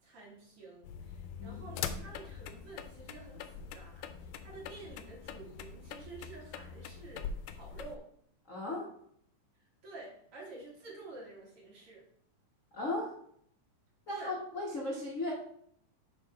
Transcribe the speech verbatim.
餐厅，然后呢，它的成分其实很复杂，它的店里的主营其实是韩式烤肉啊，对，而且是自助的那种形式啊。那它为什么是粤